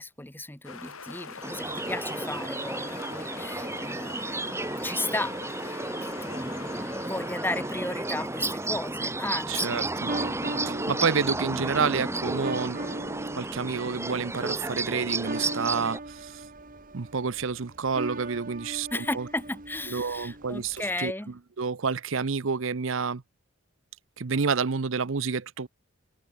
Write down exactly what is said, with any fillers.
su quelli che sono i tuoi obiettivi, le cose che ti piace fare proprio, per cui, ehm, ci sta che tu voglia dare priorità a queste cose, anzi. Certo. Ma poi vedo che in generale, ecco, mo qualche amico che vuole imparare a fare trading mi sta un po' col fiato sul collo, capito? Quindi ci sto un po' un po' gli sto Okay. spiegando. Qualche amico che mi ha che veniva dal mondo della musica e tutto